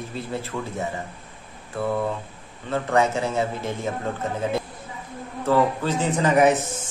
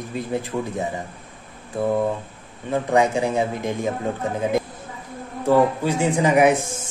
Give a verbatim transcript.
बीच बीच में छूट जा रहा, तो हम लोग ट्राई करेंगे अभी डेली अपलोड करने का। तो कुछ दिन से ना गाइस